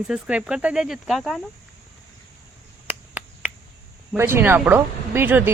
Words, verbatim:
Subscribe કરતા જજો કાકાનો. પછીનો આપણો બીજો